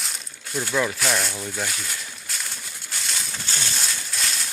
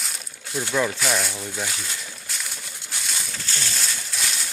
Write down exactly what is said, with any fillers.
Would have brought a tire all the way back here.